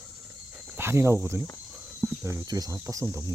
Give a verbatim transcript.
많이 나오거든요. 네, 이쪽에서 하나 땄었는데 없네.